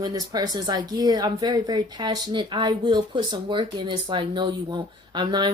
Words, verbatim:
When this person's like, yeah, I'm very, very passionate, I will put some work in, it's like, no, you won't. I'm not